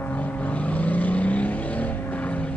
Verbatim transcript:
(no speech)